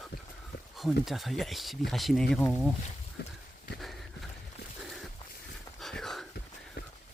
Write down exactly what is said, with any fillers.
혼자서 열심히 가시네요.